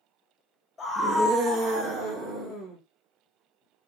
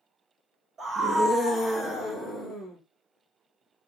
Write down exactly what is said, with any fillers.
(no speech)